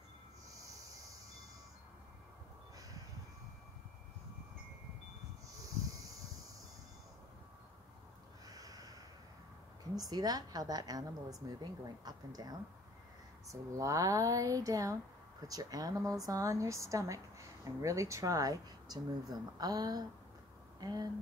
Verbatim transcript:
Can you see that? How that animal is moving, going up and down? So lie down, put your animals on your stomach, and really try to move them up and